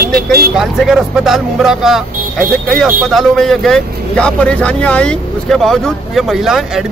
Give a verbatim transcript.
हमने कई घालसेगर अस्पताल मुंब्रा का, ऐसे कई अस्पतालों में ये गए, क्या परेशानियां आई, उसके बावजूद ये महिलाएं एडमिट